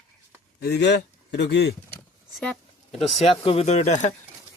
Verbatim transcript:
এদিকে এটা কি স্যাট এটা স্যাট কবি তো এটা